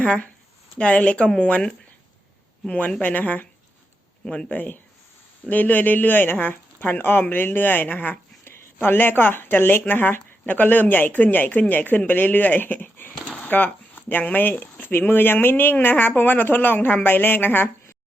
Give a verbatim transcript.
นะคะยาเล็กๆก็ม้วนม้วนไปนะคะม้วนไปเรื่อยๆเรื่อยๆนะคะพันอ้อมไปเรื่อยๆนะคะตอนแรกก็จะเล็กนะคะแล้วก็เริ่มใหญ่ขึ้นใหญ่ขึ้นใหญ่ขึ้นไปเรื่อยๆก็ยังไม่ฝีมือยังไม่นิ่งนะคะเพราะว่าเราทดลองทำใบแรกนะคะ